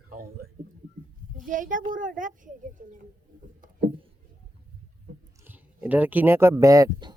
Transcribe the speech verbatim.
খাওয়া যায় যেটা পুরোটা সেটা চলে এটা কিনা কয় ব্যাট